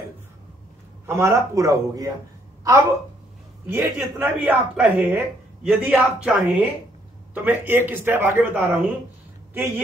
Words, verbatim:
हमारा पूरा हो गया। अब ये जितना भी आपका है, यदि आप चाहें तो मैं एक स्टेप आगे बता रहा हूं कि ये